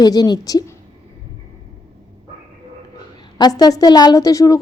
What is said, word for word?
ভেজে নিচ্ছি। আস্তে আস্তে লাল হতে শুরু